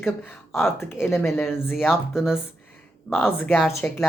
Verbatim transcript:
Artık elemelerinizi yaptınız. Bazı gerçekler